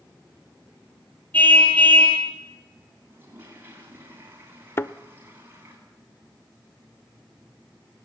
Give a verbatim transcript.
(no speech)